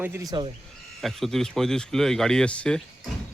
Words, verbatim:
পঁয়ত্রিশ হবে, একশো তিরিশ পঁয়ত্রিশ কিলো এই গাড়ি এসছে।